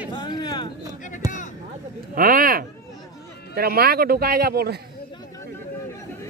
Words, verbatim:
हाँ तेरा माँ को ढुकाएगा बोल रहे